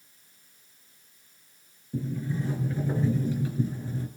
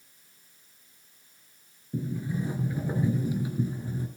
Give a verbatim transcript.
(no speech)